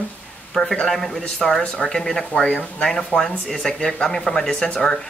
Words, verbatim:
perfect alignment with the stars, or can be an aquarium. Nine of Wands is like they're coming from a distance, or